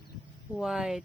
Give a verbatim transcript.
white